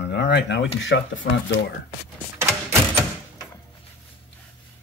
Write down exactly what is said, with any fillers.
All right, now we can shut the front door.